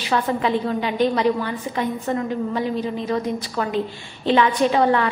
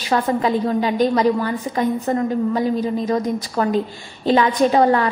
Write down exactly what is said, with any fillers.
విశ్వాసం కలిగి ఉండండి మరియు మానసిక హింస నుండి మిమ్మల్ని మీరు నిరోధించుకోండి. ఇలా చేయటం వల్ల